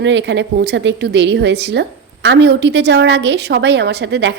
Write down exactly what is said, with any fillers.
এখানে পৌঁছাতে একটু দেরি হয়েছিল। আমি ওটিতে যাওয়ার আগে সবাই আমার সাথে দেখা